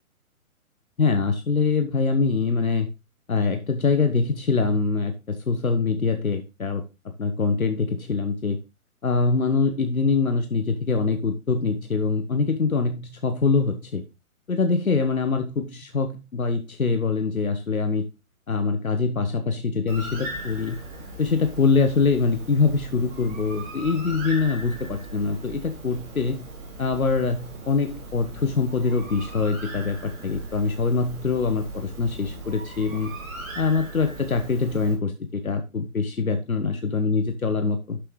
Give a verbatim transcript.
হ্যাঁ, আসলে ভাই আমি মানে আ একটা জায়গায় দেখেছিলাম একটা সোশ্যাল মিডিয়াতে একটা আপনার কনটেন্ট দেখেছিলাম যে আ মানুষ ইদানিং মানুষ নিজে থেকে অনেক উদ্যোগ নিচ্ছে এবং অনেকে কিন্তু অনেক সফলও হচ্ছে। তো এটা দেখে মানে আমার খুব শখ বা ইচ্ছে বলেন যে আসলে আমি আ আমার কাজের পাশাপাশি যদি আমি সেটা করি, তো সেটা করলে আসলে মানে কিভাবে শুরু করব? তো এই দিক দিয়ে না বুঝতে পারছিলাম না। তো এটা করতে আবার অনেক অর্থ সম্পদেরও বিষয় যেটা ব্যাপার থাকে। তো আমি সবেমাত্র আমার পড়াশোনা শেষ করেছি এবং আ মাত্র একটা চাকরিতে জয়েন করছি যেটা খুব বেশি বেতনও না। শুধু আমি নিজে চলার মতো।